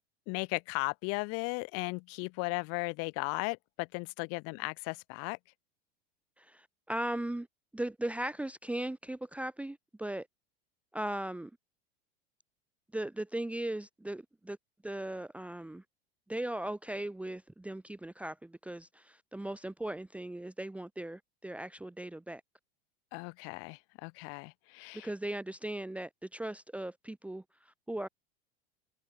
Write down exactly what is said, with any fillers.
make a copy of it and keep whatever they got, but then still give them access back? Um, the the hackers can keep a copy, but um, the the thing is the the the um they are okay with them keeping a copy because the most important thing is they want their their actual data back Okay, okay. because they understand that the trust of people who are